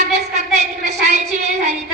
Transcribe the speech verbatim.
अभ्यास करताय, तिकडे शाळेची वेळ झाली